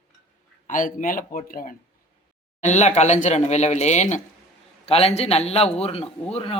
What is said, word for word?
அதுக்கு மேலே போட்டுற வேணும். நல்லா கலைஞ்சிடணும், விலை விலையேன்னு கலைஞ்சி நல்லா ஊறணும். ஊறின